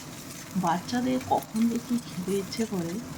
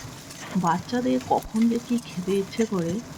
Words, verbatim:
বাচ্চাদের কখন যে কী খেতে ইচ্ছে করে